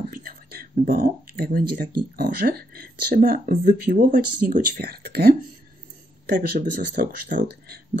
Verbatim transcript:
kombinować. Bo jak będzie taki orzech, trzeba wypiłować z niego ćwiartkę, tak żeby został kształt